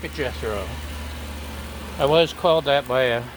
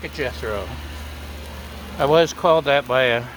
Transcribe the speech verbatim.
Jethro. I was called that by a